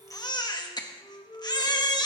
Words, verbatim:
(no speech)